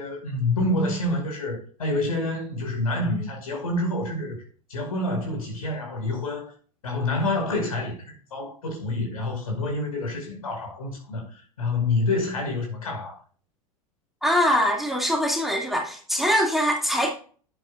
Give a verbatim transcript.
嗯，中国的新闻就是，他有一些人就是男女，他结婚之后，甚至结婚了就几天，然后离婚，然后男方要退彩礼，但是女方不同意，然后很多因为这个事情闹上公堂的。然后你对彩礼有什么看法？啊，这种社会新闻是吧？前两天还才